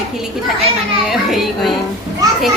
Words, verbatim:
লিখি লিখি থাকে মানে হেৰি কৰি